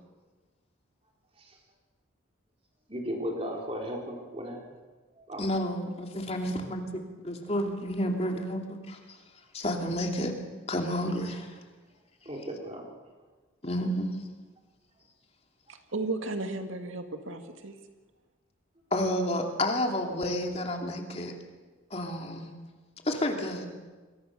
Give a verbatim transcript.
You think with God for the helper? What happened? Oh. No, I think I need my the store to get him for the helper so I can make it come hungry. Okay, now. Mm-hmm. Oh, what kind of hamburger helper, prophetess? Uh, I have a way that I make it. Um, it's pretty good.